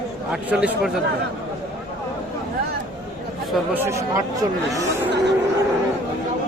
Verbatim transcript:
আটচল্লিশ পর্যন্ত, সর্বশেষ আটচল্লিশ।